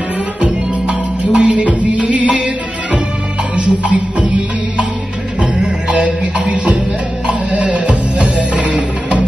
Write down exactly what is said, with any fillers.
حلوين كتير انا شفت كتير لكن بجمال